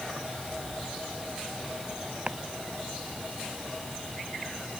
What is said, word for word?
(no speech)